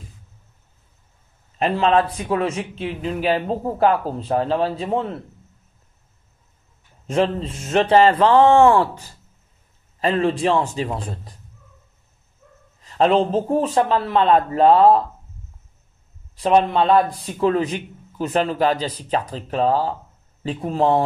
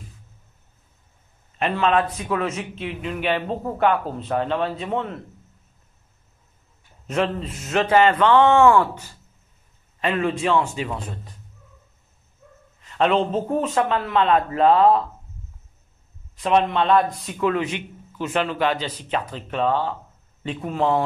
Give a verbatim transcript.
une maladie psychologique qui d'une gagne beaucoup cas comme ça. Il y a monde, je, je t'invente une audience devant eux. Alors beaucoup ça man malade là, ça man malade psychologique ou ça nous garde psychiatrique là, les coups